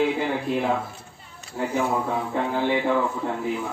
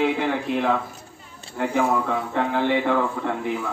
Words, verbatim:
Kana kila ngajamo kan kan lalle tawo futandima